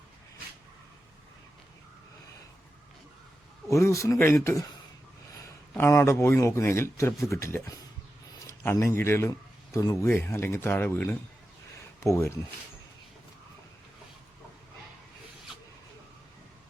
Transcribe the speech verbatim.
ഒരു ദിവസം കഴിഞ്ഞിട്ട് ആണ് അവിടെ പോയി നോക്കുന്നതെങ്കിൽ ചിലപ്പോൾ കിട്ടില്ല. അണ്ണയും കീടകളും തിന്നുകയോ അല്ലെങ്കിൽ താഴെ വീണ് പോവുമായിരുന്നു.